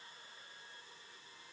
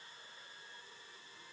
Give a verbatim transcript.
(no speech)